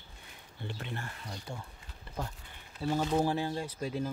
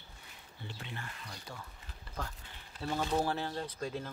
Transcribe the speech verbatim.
Libre na. O, ito. Ito pa. May mga bunga na yan guys. Pwede na